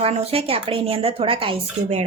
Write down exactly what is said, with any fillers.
છે કે આપણે એની અંદર થોડાક આઈસ ક્યુબ એડ